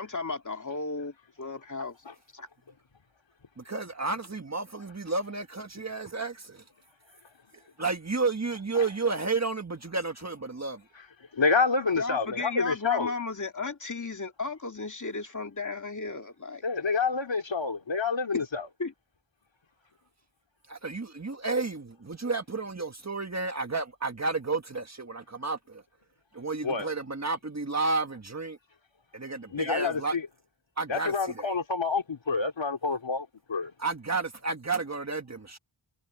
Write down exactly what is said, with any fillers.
I'm talking about the whole Clubhouse. Because honestly, motherfuckers be loving that country ass accent. Like you, you, you, you hate on it, but you got no choice but to love it. Nigga, I live in the Don't South. Forget your grandmamas and aunties and uncles and shit is from down here. Like, yeah, nigga, I live in Charlotte. Nigga, I live in the South. I know you, you, hey, what you have put on your story, gang? I got, I gotta go to that shit when I come out there. The one you what? can play the Monopoly live and drink, and they got the big nigga, ass light. I That's gotta around see the corner that. from my uncle crib. That's around the corner from my uncle crib. I gotta, I gotta go to that demonstration.